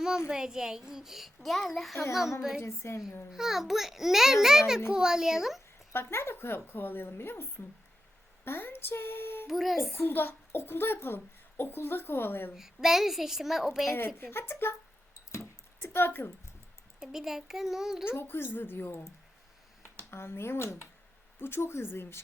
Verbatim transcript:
Hamam böceği. Gel hamam, evet, hamam böceği sevmiyorum. Ha bu ne Biraz nerede kovalayalım? Gitti. Bak nerede ko- kovalayalım biliyor musun? Bence burası. Okulda. Okulda yapalım. Okulda kovalayalım. Ben de seçtim. O benim evet. tipim. Hadi tıkla. Tıkla bakalım. Bir dakika ne oldu? Çok hızlı diyor. Anlayamadım. Bu çok hızlıymış.